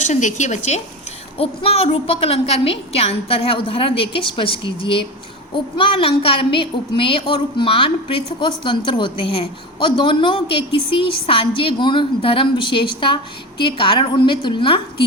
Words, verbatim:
Question देखिए बच्चे, उपमा और रूपक अलंकार में क्या अंतर है, उदाहरण देके स्पष्ट कीजिए। उपमा अलंकार में उपमेय और उपमान पृथक और स्वतंत्र होते हैं और दोनों के किसी साझे गुण, धर्म, विशेषता के कारण उनमें तुलना की